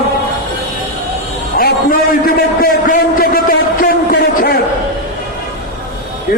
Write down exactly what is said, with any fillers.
আপনারা ইতিমধ্যে গ্রহণযোগ্যতা অর্জন করেছেন।